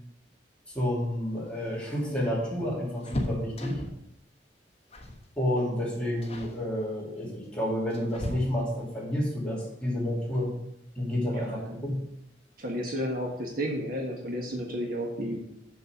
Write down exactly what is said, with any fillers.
zum, äh, Schutz der Natur einfach super wichtig. Und deswegen, äh, also ich glaube, wenn du das nicht machst, dann verlierst du das, diese Natur, die geht dann einfach Ja. kaputt. Verlierst du dann auch das Ding, ne? Dann verlierst du natürlich auch die